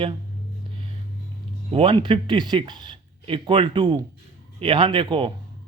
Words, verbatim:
one fifty six equal to यहाँ देखो